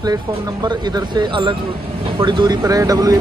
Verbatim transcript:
platform number इधर से अलग थोड़ी दूरी पर है डब्ल्यू